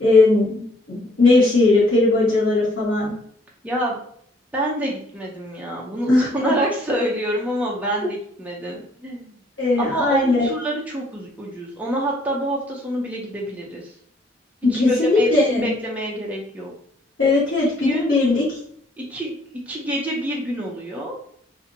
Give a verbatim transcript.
Eee, Nevşehir'e, peri bacaları falan. Ya ben de gitmedim ya. Bunu utanarak söylüyorum ama ben de gitmedim. Eee, Ama onun aynen. turları çok uz- ucuz. Ona hatta bu hafta sonu bile gidebiliriz. Hiç böyle mevsim Kesinlikle. beklemeye gerek yok. Evet evet, Çünkü günübirlik. iki, iki gece bir gün oluyor.